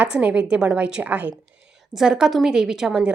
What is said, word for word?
पाच नैवेद्य बनवायचे आहेत. जर का तुम्ही देवीच्या मंदिरात